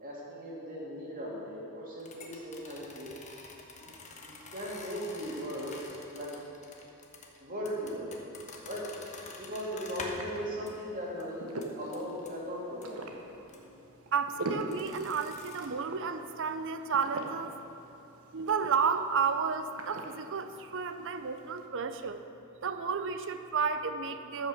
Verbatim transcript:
asking if they need a break or simply saying I feel can make the world like world together, right? Because the solitude is something that doesn't allow cannot provide. Absolutely, and honestly, the more we understand their challenges, the long hours, the physical strength, the emotional pressure, the more we should try to make their